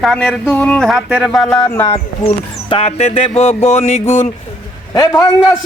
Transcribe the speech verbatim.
কানের দুল হাতের বালা নাক ফুল তাতে দেব গনিগুল এ ভাঙ্গা